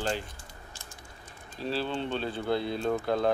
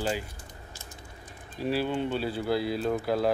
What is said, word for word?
Ini pun boleh juga yellow color.